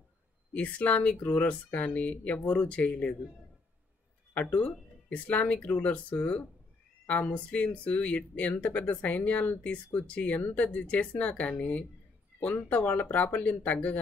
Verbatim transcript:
Islamic rulers కానీ ఎవ్వరూ చేయలేదు. అటు ఇస్లామిక్ రూలర్స్ ఆ ముస్లిమ్స్ ఎంత పెద్ద సైన్యాలను తీసుకొచ్చి ఎంత చేసినా కానీ కొంత వాళ్ళ ప్రాబల్యం తగ్గగా